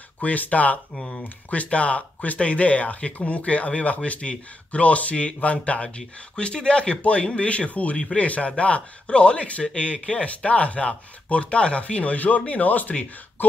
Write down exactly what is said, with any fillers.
questa, mh, questa, questa idea che comunque aveva questi grossi vantaggi. Quest'idea che poi invece fu ripresa da Rolex e che è stata portata fino ai giorni nostri